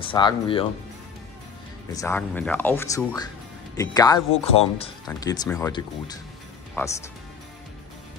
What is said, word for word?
Was sagen wir? Wir sagen, wenn der Aufzug, egal wo kommt, dann geht es mir heute gut. Passt.